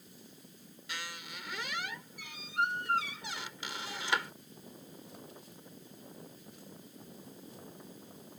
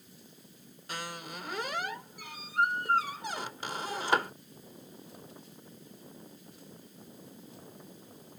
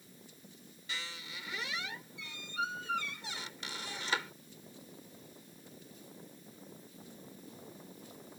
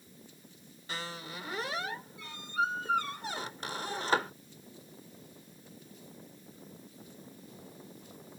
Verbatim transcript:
(no speech)